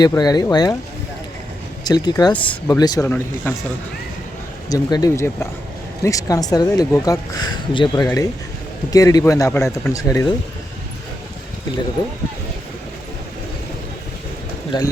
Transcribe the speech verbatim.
ವಿಜಯಪುರ ಗಾಡಿ ವಯ ಚಿಲ್ಕಿ ಕ್ರಾಸ್ ಬಬಲೇಶ್ವರ ನೋಡಿ ಇಲ್ಲಿ ಕಾಣಿಸ್ತಾ ಇರೋದು ಜಮಖಂಡಿ ವಿಜಯಪುರ. ನೆಕ್ಸ್ಟ್ ಕಾಣಿಸ್ತಾ ಇರೋದು ಇಲ್ಲಿ ಗೋಕಾಕ್ ವಿಜಯಪುರ ಗಾಡಿ ಹುಕ್ಕೇರಿ ಡಿಪೋಯಿಂದ ಆಪಡ ಆಯ್ತು ಫ್ರೆಂಡ್ಸ್ ಗಾಡಿದು ಇಲ್ಲಿರೋದು.